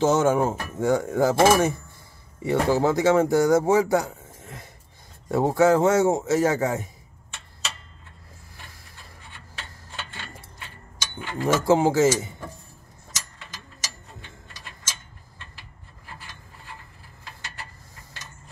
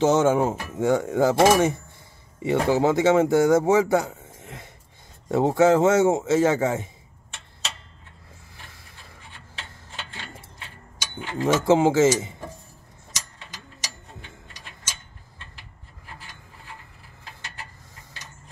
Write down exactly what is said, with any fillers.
esto ahora no, la pone y automáticamente le da vuelta, le busca el juego, ella cae. No es como que